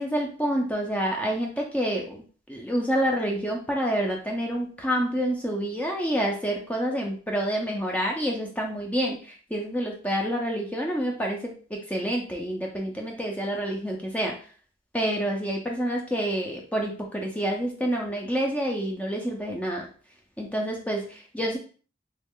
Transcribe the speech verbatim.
es el punto, o sea, hay gente que usa la religión para de verdad tener un cambio en su vida y hacer cosas en pro de mejorar y eso está muy bien. Si eso se los puede dar la religión, a mí me parece excelente, independientemente de sea la religión que sea. Pero si hay personas que por hipocresía asisten a una iglesia y no les sirve de nada. Entonces, pues yo sí